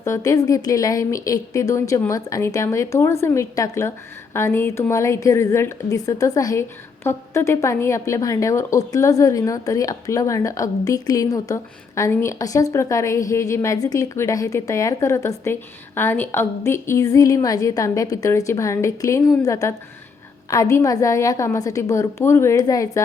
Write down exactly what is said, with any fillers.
तर तेच घेतलेलं आहे मी एक ते दोन चम्मच आणि त्यामध्ये थोडंसं मीठ टाकलं आणि तुम्हाला इथे रिझल्ट दिसतच आहे। फक्त ते पाणी आपल्या भांड्यावर ओतलं जरी ना तरी आपलं भांडं अगदी क्लीन होतं आणि मी अशाच प्रकारे हे जे मॅजिक लिक्विड आहे ते तयार करत असते आणि अगदी इझिली माझे तांब्या पितळेचे भांडे क्लीन होऊन जातात। आधी माझा या कामासाठी भरपूर वेळ जायचा